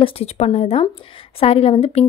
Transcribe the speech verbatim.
Stitch பண்ணது தான். சாரியில் வந்து பிங்க்